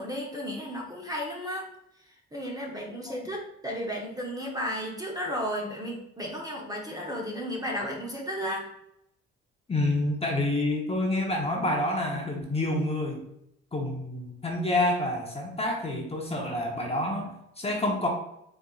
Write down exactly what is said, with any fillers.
Ở đây tôi nghĩ là nó cũng hay lắm á. Tôi nghĩ là bạn cũng sẽ thích. Tại vì bạn từng nghe bài trước đó rồi. Bạn, bạn có nghe một bài trước đó rồi thì tôi nghĩ bài đó bạn cũng sẽ thích á. Ừ, tại vì tôi nghe bạn nói bài đó là được nhiều người cùng tham gia và sáng tác thì tôi sợ là bài đó nó sẽ không có